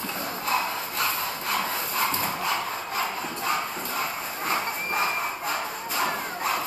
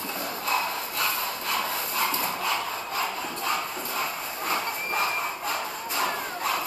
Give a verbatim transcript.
(no speech)